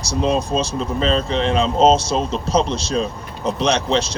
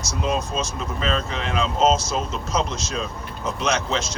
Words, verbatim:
Law Enforcement of America, and I'm also the publisher of Black Western